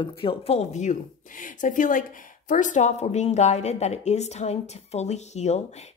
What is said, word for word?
feel full view. So I feel like, first off, we're being guided that it is time to fully heal,